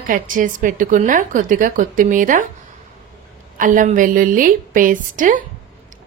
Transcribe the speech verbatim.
cut చేసి పెట్టుకున్న కొద్దిగా కొత్తిమీర, అల్లం వెల్లుల్లి పేస్ట్,